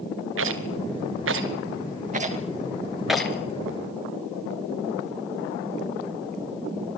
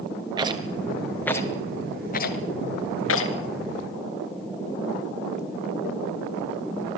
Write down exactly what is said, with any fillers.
(no speech)